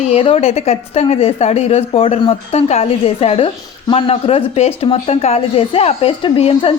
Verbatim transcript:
ఏదో ఒకటి అయితే ఖచ్చితంగా చేస్తాడు. ఈరోజు పౌడర్ మొత్తం ఖాళీ చేశాడు. మొన్న ఒకరోజు పేస్ట్ మొత్తం ఖాళీ చేసి ఆ పేస్ట్ బియ్యం సంచి